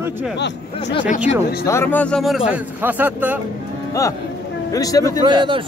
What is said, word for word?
Çekiyorum. Harman zamanı sen hasatta. Ha. Enişte Ukrayna'dan